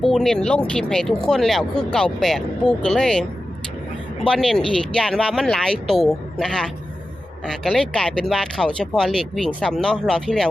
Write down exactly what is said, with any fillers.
ปูเน้นลงคลิปให้ทุกคนแล้วคือเก้าแปดปูก็เลยบ่เน้นอีกย่านว่ามันหลายโตนะคะอ่าก็เลยกลายเป็นว่าเขาเฉพาะเลขวิ่งซ้ำเนาะรอบที่แล้ว